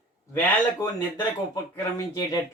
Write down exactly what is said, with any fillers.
వేళ్లకు నిద్రకు ఉపక్రమించేటట్టు